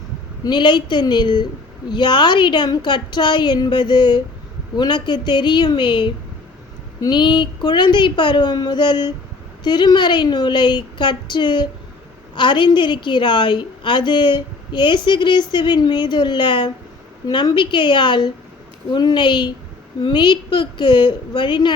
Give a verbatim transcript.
நிலைத்து நில். யாரிடம் கற்றாய் என்பது உனக்கு தெரியுமே. நீ குழந்தை பருவம் முதல் திருமறை நூலை கற்று அறிந்திருக்கிறாய். அது இயேசு கிறிஸ்துவின் மீதுள்ள நம்பிக்கையால் உன்னை மீட்புக்கு வழிநட